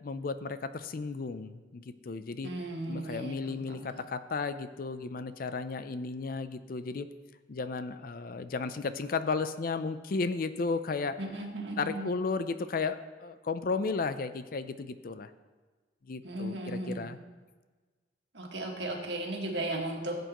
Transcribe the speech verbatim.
membuat mereka tersinggung gitu. Jadi me Mmm, kayak iya iya, milih-milih paham paham. kata-kata gitu, gimana caranya ininya gitu. Jadi jangan, eee, jangan singkat-singkat balesnya mungkin gitu, kayak Mhm mhm tarik mhm. ulur gitu, kayak, eee, kompromilah kayak kayak gitu-gitulah. Gitu Mmm, mhm. kira-kira. Oke oke oke, ini juga yang untuk